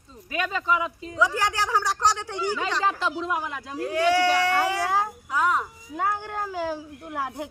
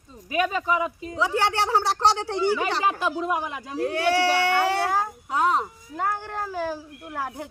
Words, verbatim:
देबे करत की रोटिया देब हमरा क देतै नीक नहीं देब त बुढ़वा वाला जमीन बेच दे हां नागरे में दूल्हा